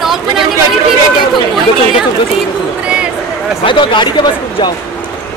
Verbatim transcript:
Blog बनाने वाली थी, देखो कोई नहीं है, घूम रहे हैं। भाई तो गाड़ी के बस रुक जाओ।